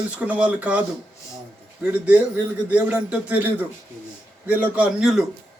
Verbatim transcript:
తెలుసుకున్న వాళ్ళు కాదు. వీడి దే వీళ్ళకి దేవుడు అంటే తెలీదు, వీళ్ళొక అన్యులు.